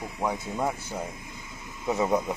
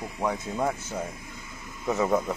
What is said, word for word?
way too much, so because I've got the